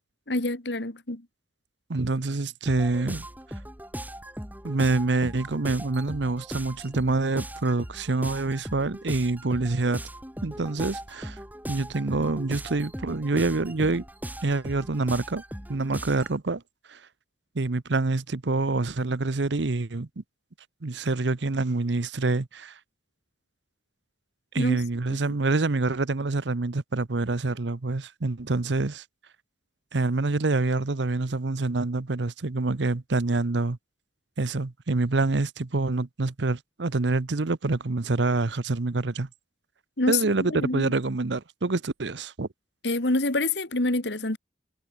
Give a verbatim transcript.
Ah, ya, claro, sí. Entonces, este, me, me dedico, me, al menos me gusta mucho el tema de producción audiovisual y publicidad. Entonces, yo tengo, yo estoy, pro- yo ya abier- yo he he abierto una marca, una marca de ropa y mi plan es tipo hacerla crecer y ser yo quien la administre. No, Y gracias a, gracias a mi carrera tengo las herramientas para poder hacerlo, pues. Entonces, eh, al menos yo la he abierto, todavía no está funcionando, pero estoy como que planeando eso. Y mi plan es tipo no, no esperar a tener el título para comenzar a ejercer mi carrera. no Eso sé. sería lo que te podría recomendar. ¿Tú qué estudias? Eh, bueno, sí, me parece primero interesante.